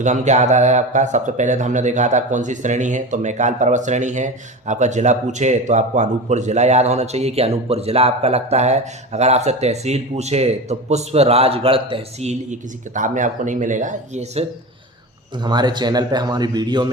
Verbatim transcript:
युग्म क्या आता है आपका? सबसे पहले तो हमने देखा था कौन सी श्रेणी है, तो मैकाल पर्वत श्रेणी है। आपका जिला पूछे तो आपको अनूपपुर जिला याद होना चाहिए कि अनूपपुर जिला आपका लगता है। अगर आपसे तहसील पूछे तो पुष्पराजगढ़ तहसील, ये किसी किताब में आपको नहीं मिलेगा, ये सिर्फ हमारे चैनल पे हमारी वीडियो में